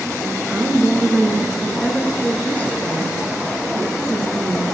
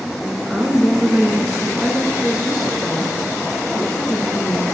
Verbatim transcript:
I'm born in Edinburgh, Scotland.